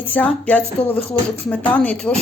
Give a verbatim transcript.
п'ять столових ложок сметани і трошки